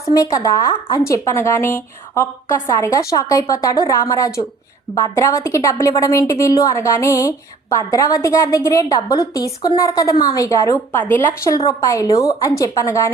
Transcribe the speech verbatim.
కోసమే కదా అని చెప్పనగానే ఒక్కసారిగా షాక్ అయిపోతాడు రామరాజు. భద్రావతికి డబ్బులు ఇవ్వడం ఏంటి వీళ్ళు అనగానే, భద్రావతి గారి దగ్గరే డబ్బులు తీసుకున్నారు కదా మామయ్య గారు, పది లక్షల రూపాయలు అని చెప్పనగానే